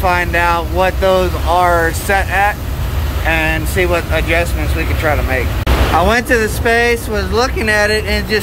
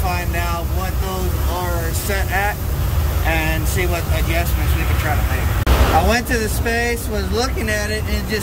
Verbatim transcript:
find out what those are set at and see what adjustments we can try to make. I went to the space, was looking at it, and it just